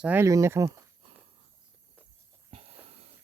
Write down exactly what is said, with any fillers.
Salut, Nico.